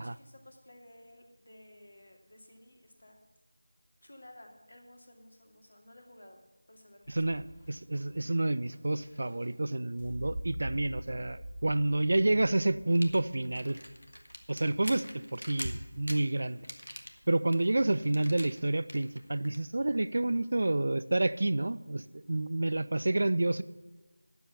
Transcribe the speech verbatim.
Ajá. Hizo cosplay de, de, de Siri, está chulada, hermoso, hermoso, hermoso. No lo he jugado, pues a ver Es cuándo. una, es, es, es uno de mis juegos favoritos en el mundo. Y también, o sea, cuando ya llegas a ese punto final, o sea, el juego es de por sí muy grande. Pero cuando llegas al final de la historia principal, dices, órale, qué bonito estar aquí, ¿no? Este, me la pasé grandioso.